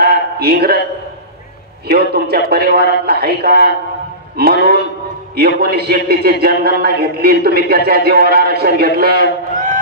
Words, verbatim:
इंग्रज ह्यो तुमच्या परिवारातला आहे का म्हणून एकोणीसशे एकतीस ची जनगणना घेतली, तुम्ही त्याच्या जीवावर आरक्षण घेतलं।